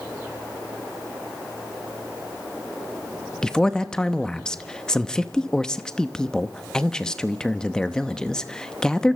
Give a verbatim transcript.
Before that time elapsed, some fifty or sixty people, anxious to return to their villages, gathered